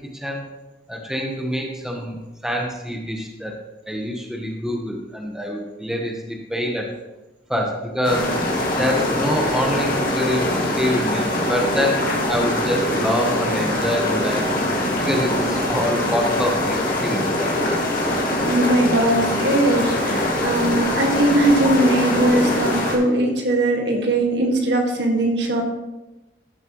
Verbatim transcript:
kitchen, uh, trying to make some fancy dish that I usually Google, and I would hilariously fail at first because there's no online tutorial to save me. But then I would just laugh and enjoy the life because it's all part of the experience. Oh my god, huge. Um, I can imagine neighbors talk to each other again instead of sending shop.